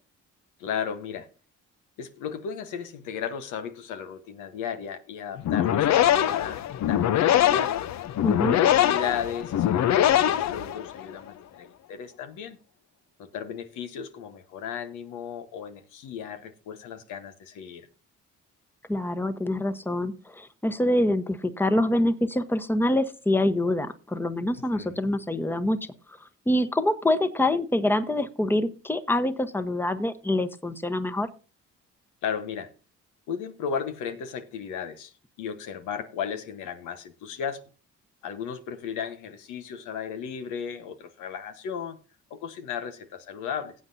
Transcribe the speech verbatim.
Claro, mira, es- lo que pueden hacer es integrar los hábitos a la rutina diaria y adaptarlos a cada etapa de la vida. Cambiar actividades y seguir repitiendo logros ayuda a mantener el interés también. Notar beneficios como mejor ánimo o energía refuerza las ganas de seguir. Claro, tienes razón. Eso de identificar los beneficios personales sí ayuda, por lo menos a Ujú. nosotros nos ayuda mucho. ¿Y cómo puede cada integrante descubrir qué hábito saludable les funciona mejor? Claro, mira, pueden probar diferentes actividades y observar cuáles generan más entusiasmo. Algunos preferirán ejercicios al aire libre, otros relajación o cocinar recetas saludables.